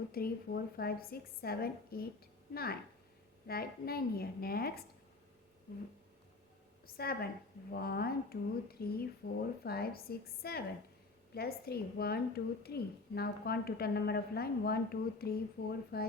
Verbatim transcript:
three, four, five, six, seven, eight, nine. Write nine here. Next, seven. one, two, three, four, five, six, seven. Plus three. one, two, three. Now count total number of line. one, two, three, four, five.